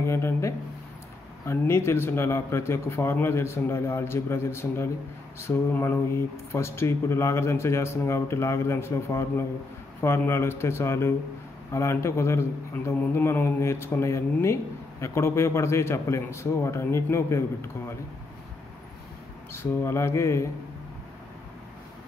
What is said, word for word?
ఏంటంటే అన్నీ తెలిసి ఉండాలి, ప్రతి ఒక్క ఫార్ములా తెలిసి ఉండాలి, ఆల్జీబ్రా తెలిసి ఉండాలి. సో మనం ఈ ఫస్ట్ ఇప్పుడు లాగరిథమ్స్ చేస్తున్నాం కాబట్టి లాగరిథమ్స్లో ఫార్ములా ఫార్ములాలు వస్తే చాలు అలా అంటే కుదరదు. అంతకుముందు మనం నేర్చుకున్నవన్నీ ఎక్కడ ఉపయోగపడతాయో చెప్పలేము. సో వాటన్నిటినీ ఉపయోగపెట్టుకోవాలి. సో అలాగే